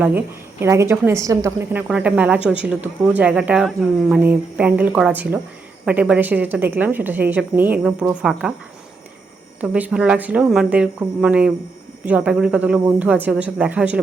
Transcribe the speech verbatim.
লাগে। এর আগে যখন এসেছিলাম তখন এখানে কোনো একটা মেলা চলছিল, তো পুরো জায়গাটা মানে প্যান্ডেল করা ছিল, বাট এবার এসে যেটা দেখলাম সেটা সেই সব নেই, একদম পুরো ফাঁকা। তো বেশ ভালো লাগছিলো। আমাদের খুব মানে জলপাইগুড়ির কতগুলো বন্ধু আছে, ওদের সাথে দেখা হয়েছিল,